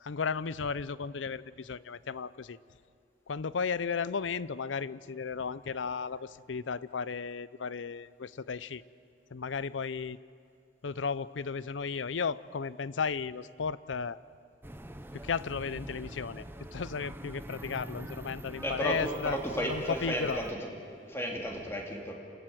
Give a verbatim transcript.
ancora non mi sono reso conto di averne bisogno, mettiamola così. Quando poi arriverà il momento magari considererò anche la, la possibilità di fare, di fare questo Tai Chi, se magari poi lo trovo qui dove sono io. Io, come ben sai, lo sport più che altro lo vedo in televisione, piuttosto che più che praticarlo, non sono mai andato in Beh, palestra, però tu, però tu fai, sono un po' piccolo. Fai anche tanto trekking.